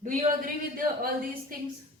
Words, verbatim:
Do you agree with the, all these things?